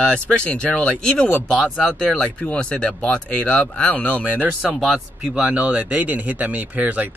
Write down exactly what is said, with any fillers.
Uh, especially in general, like even with bots out there, like people want to say that bots ate up. I don't know, man. There's some bots, people I know that they didn't hit that many pairs like